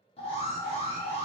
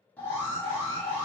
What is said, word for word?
(no speech)